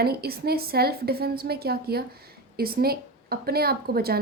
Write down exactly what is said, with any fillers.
यानी इसने self defence में क्या किया, इसने अपने आप को बचाने